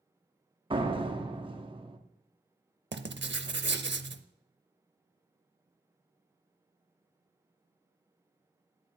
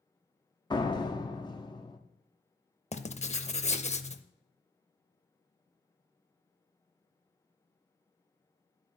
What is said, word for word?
(no speech)